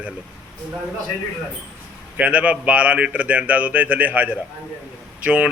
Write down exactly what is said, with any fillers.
ਥੱਲੇ ਲੱਗਦਾ ਛੇ ਲੀਟਰ ਆ ਕਹਿੰਦਾ ਬਾ ਬਾਰਾਂ ਲੀਟਰ ਦਿਨ ਦਾ ਦੁੱਧ ਥੱਲੇ ਹਾਜ਼ਰ ਆ ਚੋਣ